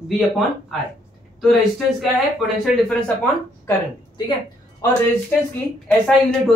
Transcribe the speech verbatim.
V upon I। तो resistance क्या है? पोटेंशियल डिफरेंस अपॉन करंट, ठीक है। और रेजिस्टेंस की एसआई यूनिट